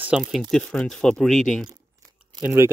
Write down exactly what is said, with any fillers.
something different for breeding in regards